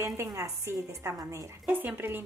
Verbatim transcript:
sienten así, de esta manera. Es siempre limpio.